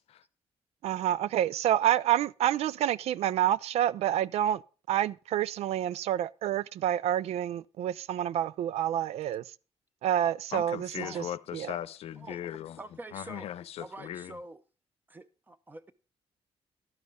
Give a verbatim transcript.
Uh-huh. Okay, so I, I'm I'm just gonna keep my mouth shut, but I don't I personally am sort of irked by arguing with someone about who Allah is. Uh, I'm so this is confused just what this yeah. has to Okay, do. okay, I so mean, it's all just right, weird. so